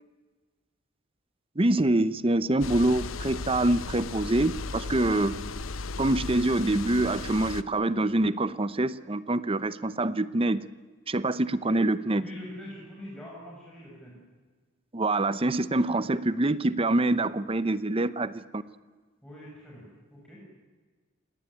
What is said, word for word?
Oui, c'est, c'est, c'est un boulot très calme, très posé, parce que, comme je t'ai dit au début, actuellement, je travaille dans une école française en tant que responsable du C N E D. Je sais pas si tu connais le C N E D. Oui, le C N E D, je connais, il y a en Algérie le C N E D. Voilà, c'est un système français public qui permet d'accompagner des élèves à distance. Oui, très bien. OK.